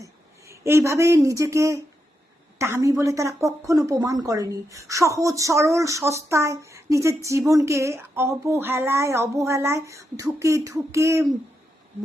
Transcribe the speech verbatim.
এইভাবে নিজেকে দামি বলে তারা কখনো প্রমাণ করেনি। সহজ সরল সস্তায় নিজের জীবনকে অবহেলায় অবহেলায় ঢুকে ঢুকে